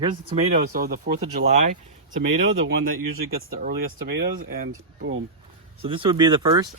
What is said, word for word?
Here's the tomato. So the fourth of July tomato, the one that usually gets the earliest tomatoes, and boom. So this would be the first.